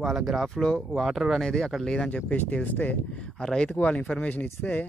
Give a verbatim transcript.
వాళ్ళ గ్రాఫ్లో వాటర్ అనేది అక్కడ లేదని చెప్పేసి తెలిస్తే ఆ రైతుకు వాళ్ళు ఇన్ఫర్మేషన్ ఇస్తే